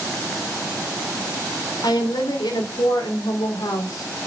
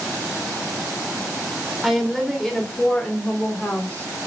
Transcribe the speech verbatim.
I am living in a poor and humble house.